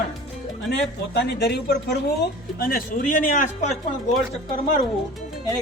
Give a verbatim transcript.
અને પોતાની ધરી ઉપર ફરવું અને સૂર્યની આસપાસ પણ ગોળ ચક્કર મારવું એને